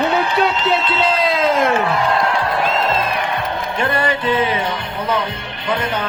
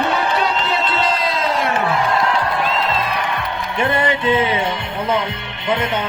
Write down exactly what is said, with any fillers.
Jadi Allah berita